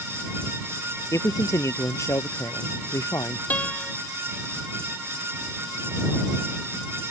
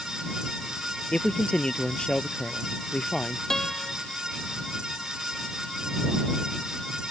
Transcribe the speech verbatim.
If we continue to unshell the kernel, we find